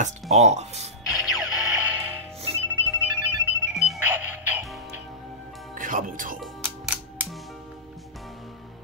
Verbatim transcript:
off. Kabuto.